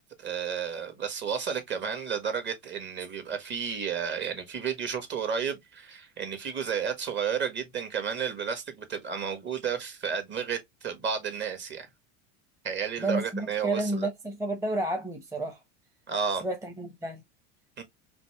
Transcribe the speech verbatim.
آه، بس وصلت كمان لدرجة ان بيبقى في آه، يعني في فيديو شفته قريب ان في جزيئات صغيرة جدا كمان للبلاستيك بتبقى موجودة في أدمغة بعض الناس يعني. تخيلي ده انا لدرجة ان سمعت هي فعلا وصلت. نفس الخبر ده ورعبني بصراحة. اه. سمعت عنه فعلا.